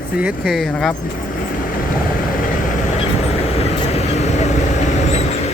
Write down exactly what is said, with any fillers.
ซี เอช เค นะครับ